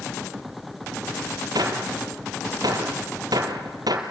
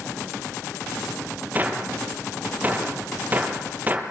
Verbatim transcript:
(no speech)